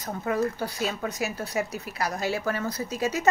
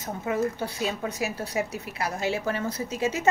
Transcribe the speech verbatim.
Son productos cien por ciento certificados. Ahí le ponemos su etiquetita.